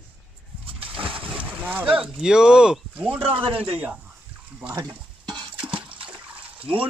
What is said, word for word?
ஐயோ மூன்றாவது தெரியா பாடி மூணு